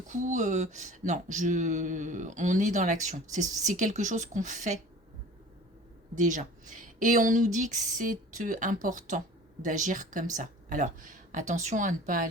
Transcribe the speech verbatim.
Du coup, euh, non, je, on est dans l'action. C'est quelque chose qu'on fait déjà. Et on nous dit que c'est important d'agir comme ça. Alors, attention à ne pas